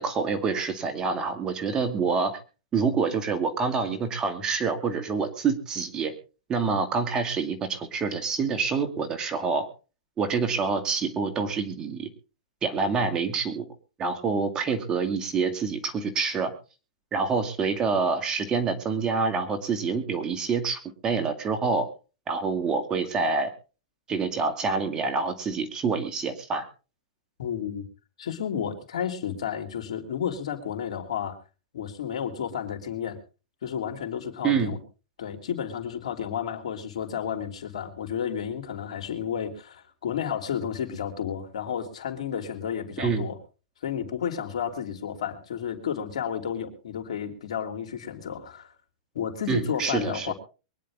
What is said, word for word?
口味会是怎样的哈？我觉得我如果就是我刚到一个城市，或者是我自己，那么刚开始一个城市的新的生活的时候，我这个时候起步都是以点外卖为主，然后配合一些自己出去吃，然后随着时间的增加，然后自己有一些储备了之后，然后我会在这个叫家里面，然后自己做一些饭。嗯，其实我一开始在就是如果是在国内的话，我是没有做饭的经验，就是完全都是靠点，嗯对，基本上就是靠点外卖或者是说在外面吃饭。我觉得原因可能还是因为国内好吃的东西比较多，然后餐厅的选择也比较嗯多，所以你不会想说要自己做饭，就是各种价位都有，你都可以比较容易去选择。我自己嗯，做是的，饭的话，是的。